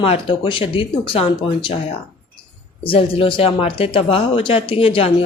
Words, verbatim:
इमारतों को शदीद नुकसान पहुंचाया। ज़ल्ज़लों से इमारतें तबाह हो जाती हैं, जानी